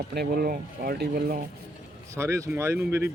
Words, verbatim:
ਆਪਣੇ ਵੱਲੋਂ ਪਾਰਟੀ ਵੱਲੋਂ ਸਾਰੇ ਸਮਾਜ ਨੂੰ ਮੇਰੀ